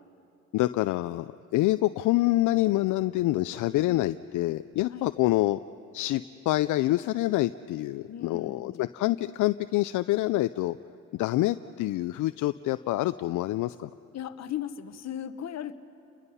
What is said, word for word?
だから、英語こんなに学んでんのに喋れないって、やっぱはい。この失敗が許されないっていうのを、つまりかんけ完璧に喋らないとダメっていう風潮ってやっぱあると思われますか？いや、あります。もうすっごいある